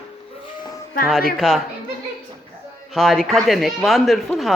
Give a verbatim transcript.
Harika. Harika demek. Wonderful.